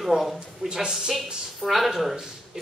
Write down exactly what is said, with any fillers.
integral which has six parameters